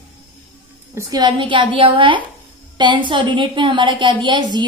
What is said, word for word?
उसके बाद में क्या दिया हुआ है, टेंस और यूनिट में हमारा क्या दिया है, जीरो